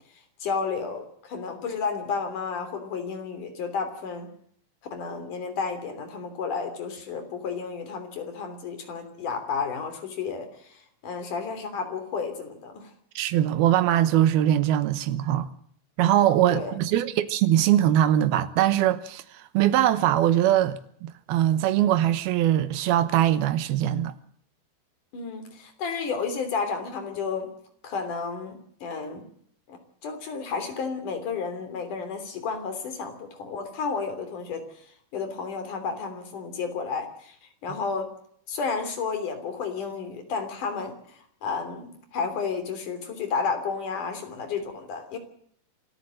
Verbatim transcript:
交流，可能不知道你爸爸妈妈会不会英语，就大部分可能年龄大一点的，他们过来就是不会英语，他们觉得他们自己成了哑巴，然后出去也，嗯，啥啥啥不会，怎么的？是的，我爸妈就是有点这样的情况，然后我我对，其实也挺心疼他们的吧，但是没办法，我觉得，嗯、在英国还是需要待一段时间的。嗯，但是有一些家长他们就可能，嗯。就这还是跟每个人每个人的习惯和思想不同。我看我有的同学，有的朋友，他把他们父母接过来，然后虽然说也不会英语，但他们嗯还会就是出去打打工呀什么的这种的，因为